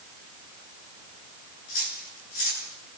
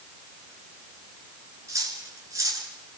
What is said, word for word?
(no speech)